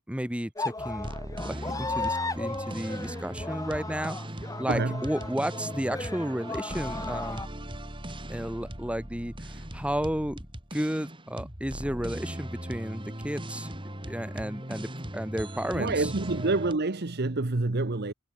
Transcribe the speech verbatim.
maybe taking like into this into the discussion right now, like Okay. wh- what's the actual relation, um uh, l- like the how good uh, is the relation between the kids, yeah, and and the, and their Right. If parents. it's a good relationship, if it's a good relationship.